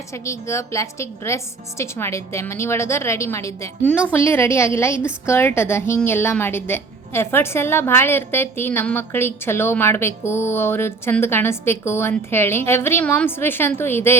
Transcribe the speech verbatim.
ಈಗ plastic dress stitch ಮಾಡಿದ್ದೆ, ಮನಿ ಒಳಗ ರೆಡಿ ಮಾಡಿದ್ದೆ. ಇನ್ನೂ ಫುಲ್ಲಿ ರೆಡಿ ಆಗಿಲ್ಲ, ಇದು ಸ್ಕರ್ಟ್ ಅದ, ಹಿಂಗೆಲ್ಲ ಮಾಡಿದ್ದೆ. ಎಫರ್ಟ್ಸ್ ಎಲ್ಲ ಭಾಳ ಇರ್ತೈತಿ. ನಮ್ಮ ಮಕ್ಕಳಿಗೆ ಚಲೋ ಮಾಡಬೇಕು, ಅವರು ಚಂದ ಕಾಣಿಸ್ಬೇಕು ಅಂತ ಹೇಳಿ. ಎವ್ರಿ ಮಾಮ್ಸ್ ವಿಶ್ ಅಂತೂ ಇದೇ